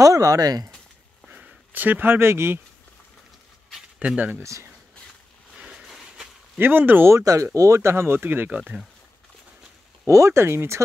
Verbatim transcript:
사월 말에 칠팔백이 된다는 거지. 이분들 오월달 오월달 하면 어떻게 될 것 같아요? 오월달 이미 첫